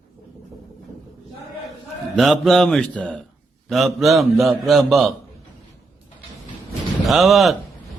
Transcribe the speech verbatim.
Deprem işte. Deprem, deprem bak. Evet.